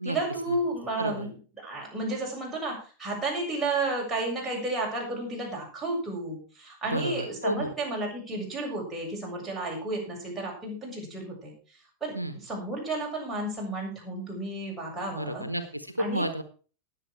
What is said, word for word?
तिला नक्कीच. तू अ, आ, म्हणजे जसं म्हणतो ना, हाताने तिला काही ना काहीतरी आकार करून तिला दाखव तू. आणि बरोबर. हं, समजते मला, की चिड होते, की समोरच्याला ऐकू येत नसेल, तर आपली पण चिड होते. पण हं. समोरच्याला पण मान-सन्मान ठेवून तुम्ही हो, वागावं नक्कीच. हे खूप आणि महत्वाचं.